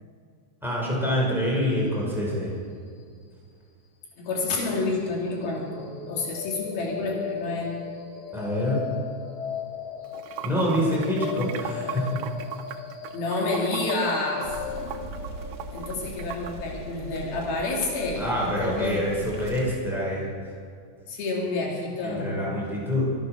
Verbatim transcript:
Ah, yo estaba entre él y el Scorsese. Scorsese no lo he visto, ni lo conozco. O sea, sí sus películas, pero no él. A ver. No, dice Hitchcock. No me digas. Entonces hay que ver más películas de él. Aparece. Ah, pero que es súper extra, eh. Sí, es un viejito. Entre la multitud.